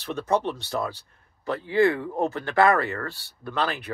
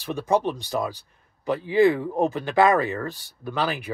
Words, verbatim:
where the problem starts. But you open the barriers, the manager,